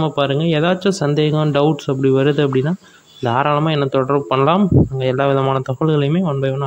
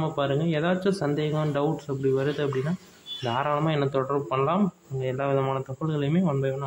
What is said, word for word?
பாருங்கள். ஏதாச்சும் சந்தேகம் டவுட்ஸ் அப்படி வருது அப்படின்னா தாராளமாக என்னை தொடர்பு பண்ணலாம். அங்கே எல்லா விதமான தகவல்களையுமே ஒன் பை ஒன்